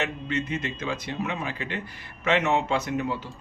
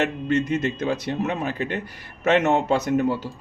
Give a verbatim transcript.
বৃদ্ধি দেখতে পাচ্ছি আমরা মার্কেটে প্রায় ন পার্সেন্টের মতো।